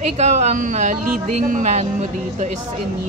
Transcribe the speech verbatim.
Ikaw ang uh, leading man mo dito is in